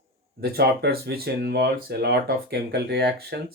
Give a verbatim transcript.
the chapters which involves a lot of chemical reactions